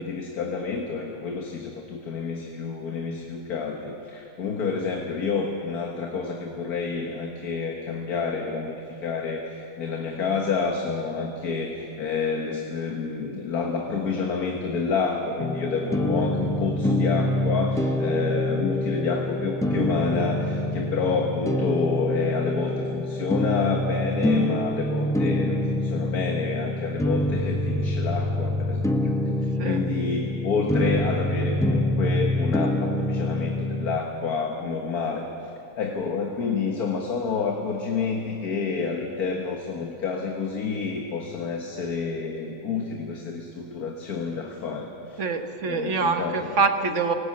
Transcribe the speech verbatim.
di riscaldamento, ecco, quello sì, soprattutto nei mesi più, nei mesi più caldi. Comunque, per esempio, io un'altra cosa che vorrei anche cambiare per modificare nella mia casa sono anche eh, l'approvvigionamento dell'acqua, quindi io devo ho anche un pozzo di acqua, eh, utile di acqua piovana, che però appunto eh, alle volte funziona bene, ma alle volte non funziona bene, anche alle volte finisce l'acqua, per esempio. Quindi oltre ad avere comunque un approvvigionamento dell'acqua normale, ecco, quindi insomma sono accorgimenti che all'interno di case così possono essere utili, queste ristrutturazioni da fare. Sì, sì, io anche infatti devo